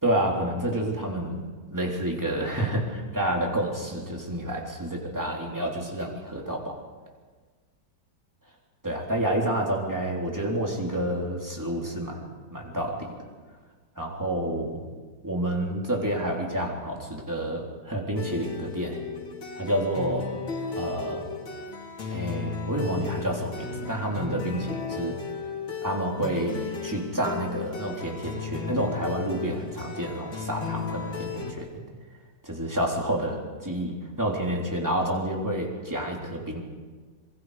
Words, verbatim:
对啊，可能这就是他们类似一个大家的共识，就是你来吃这个，大家饮料就是让你喝到饱。对啊，但亚利桑那州应该，我觉得墨西哥食物是蛮蛮道地的。然后我们这边还有一家很好吃的冰淇淋的店，它叫做呃，哎，我也忘记它叫什么名字，但他们的冰淇淋是他们会去炸那个那种甜甜圈，那种台湾路边很常见的那种砂糖粉甜甜圈，就是小时候的记忆那种甜甜圈，然后中间会夹一颗冰。